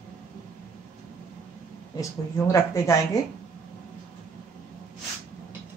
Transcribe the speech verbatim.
इसको यूं रखते जाएंगे।